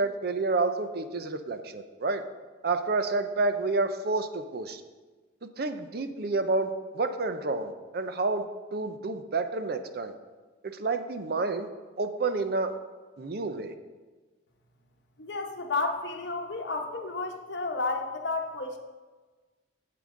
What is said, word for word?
that failure also teaches reflection, right? After a setback, we are forced to push, to think deeply about what went wrong and how to do better next time. It's like the mind open in a new way. Yes, without failure, we often rush through life without question